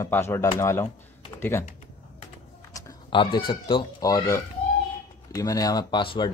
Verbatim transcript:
मैं पासवर्ड डालने वाला हूँ, ठीक है, आप देख सकते हो। और ये मैंने यहाँ में पासवर्ड